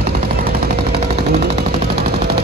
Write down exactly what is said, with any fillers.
(no speech)